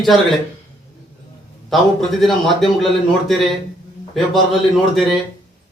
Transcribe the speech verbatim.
ವಿಚಾರಗಳೇ ತಾವು ಪ್ರತಿದಿನ ಮಾಧ್ಯಮಗಳಲ್ಲಿ ನೋಡ್ತೀರಿ, ಪೇಪರ್ನಲ್ಲಿ ನೋಡ್ತೀರಿ,